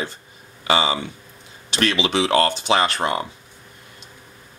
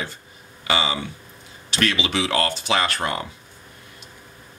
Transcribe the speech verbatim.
um, to be able to boot off the flash ROM.